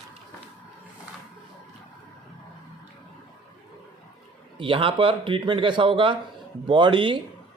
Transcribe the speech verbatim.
यहाँ पर ट्रीटमेंट कैसा होगा, बॉडी